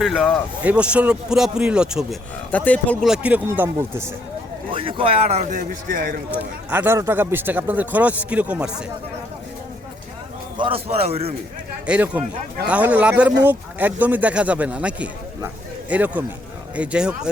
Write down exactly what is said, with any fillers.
এই বছর পুরাপুরি লস হবে। তাতে এই ফলগুলা কিরকম দাম বলতেছে? আঠারো টাকা বিশ টাকা। আপনাদের খরচ কিরকম আসছে? এইরকমই। তাহলে লাভের মুখ একদমই দেখা যাবে না নাকি? না, এইরকমই। এই যাই হোক।